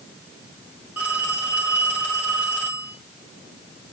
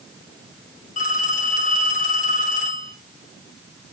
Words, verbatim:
(no speech)